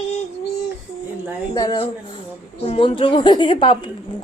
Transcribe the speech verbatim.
দাঁড়াও মন্ত্র বলে পাপ